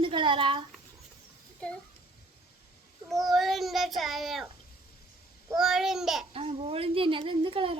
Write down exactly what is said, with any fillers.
എന്ത് കളറാ? ബോളിന്റെ ചായ. ബോളിന്റെ ആ ബോളിന്റെ തന്നെ. അത് എന്ത് കളറാ?